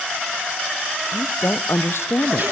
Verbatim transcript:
I don't understand it.